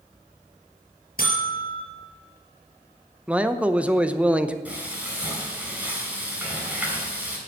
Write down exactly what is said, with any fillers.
My uncle was always willing to